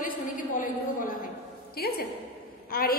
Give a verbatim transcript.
শনিকে বলয় গ্রহ বলা হয়। ঠিক আছে, আর